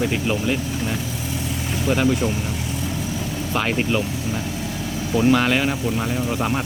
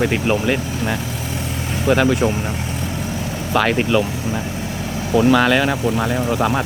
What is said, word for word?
ไปติดลมเล่นนะเพื่อท่านผู้ชมนะสายติดลมนะฝนมาแล้วนะฝนมาแล้วเราสามารถ